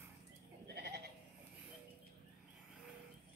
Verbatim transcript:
(no speech)